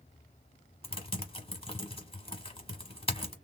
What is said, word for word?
(no speech)